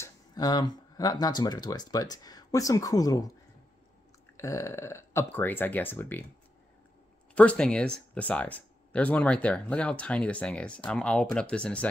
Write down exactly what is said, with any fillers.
Um, not, not too much of a twist, but with some cool little uh, upgrades, I guess it would be. First thing is the size. There's one right there. Look at how tiny this thing is. Um, I'll open up this in a second.